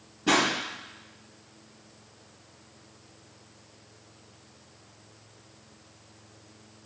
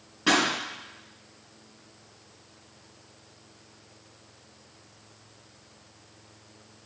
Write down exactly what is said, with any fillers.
(no speech)